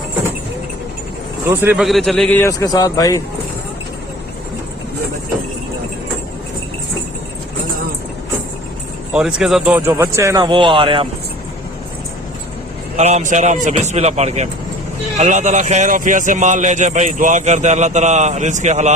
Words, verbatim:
दूसरी बकरी चली गई है उसके साथ भाई। और इसके साथ दो जो बच्चे हैं ना वो आ रहे हैं। हम आराम से आराम से बिस्मिल्लाह पढ़ के अल्लाह ताला खैर और फिर से माल ले जाए भाई। दुआ करते हैं अल्लाह ताला रिज़्क़ के हलाल